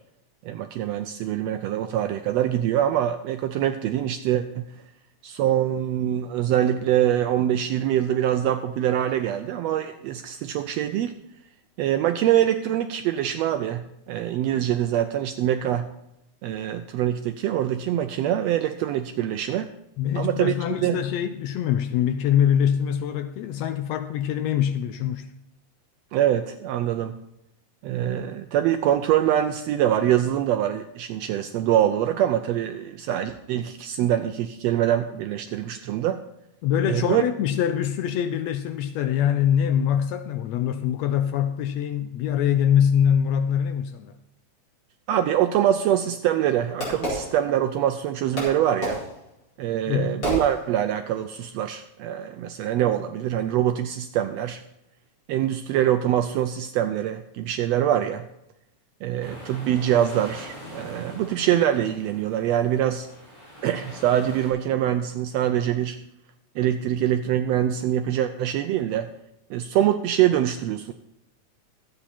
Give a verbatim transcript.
E, makine mühendisliği bölümüne kadar, o tarihe kadar gidiyor. Ama mekatronik dediğin işte son özellikle on beş yirmi yılda biraz daha popüler hale geldi. Ama eskisi de çok şey değil. E, makine ve elektronik birleşimi abi. E, İngilizce'de zaten işte meka e, tronikteki oradaki makine ve elektronik birleşimi. Ben Ama hiç tabii ki başlangıçta de şey düşünmemiştim. Bir kelime birleştirmesi olarak değil, sanki farklı bir kelimeymiş gibi düşünmüştüm. evet, anladım. E, tabii kontrol mühendisliği de var, yazılım da var işin içerisinde doğal olarak, ama tabii sadece ilk ikisinden, ilk iki kelimeden birleştirilmiş durumda. Böyle E, çoğal böyle etmişler, bir sürü şey birleştirmişler. Yani ne maksat ne buradan dostum? Bu kadar farklı şeyin bir araya gelmesinden muratları ne bu insanlar? Abi otomasyon sistemleri, akıllı sistemler, otomasyon çözümleri var ya. Hı. e, bunlarla alakalı hususlar. E, mesela ne olabilir? Hani robotik sistemler, endüstriyel otomasyon sistemleri gibi şeyler var ya. E, tıbbi cihazlar, e, bu tip şeylerle ilgileniyorlar. Yani biraz sadece bir makine mühendisinin, sadece bir elektrik, elektronik mühendisinin yapacağı şey değil de e, somut bir şeye dönüştürüyorsun.